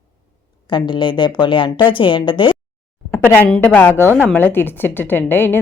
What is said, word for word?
കണ്ടില്ലേ, ഇതേപോലെയാണ് കേട്ടോ ചെയ്യേണ്ടത്. അപ്പോൾ രണ്ട് ഭാഗവും നമ്മൾ തിരിച്ചിട്ടിട്ടുണ്ട്. ഇനി